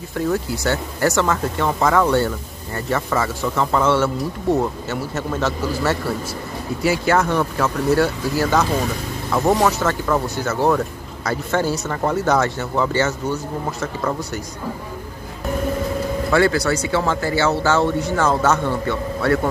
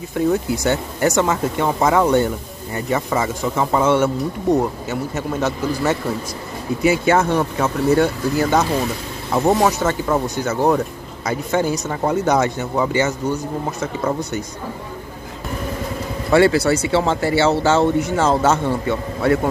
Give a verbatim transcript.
de freio aqui, certo? Essa marca aqui é uma paralela, é a diafraga, só que é uma paralela muito boa, que é muito recomendado pelos mecânicos. E tem aqui a rampa, que é a primeira linha da Honda. Eu vou mostrar aqui para vocês agora a diferença na qualidade, né? Eu vou abrir as duas e vou mostrar aqui para vocês. Olha aí, pessoal, esse aqui é o material da original, da rampa, ó. Olha como